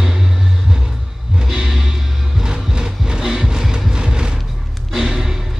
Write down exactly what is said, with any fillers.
(no speech)